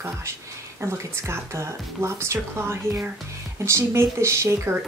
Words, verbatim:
gosh. And look, it's got the lobster claw here. And she made this shaker